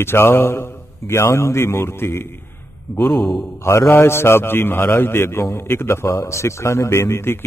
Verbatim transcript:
विचार ज्ञान दी मूर्ति गुरु हर राय साहब जी महाराज दे अगों एक दफा सिखां ने बेनती की